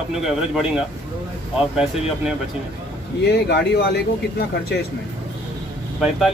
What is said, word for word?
अपने को एवरेज बढ़ेगा और पैसे भी अपने बचेंगे। ये गाड़ी वाले को कितना खर्चा है इसमें? पैंतालीस